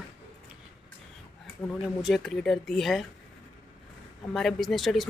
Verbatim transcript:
उन्होंने मुझे एक रीडर दी है। हमारे बिजनेस स्टडीज़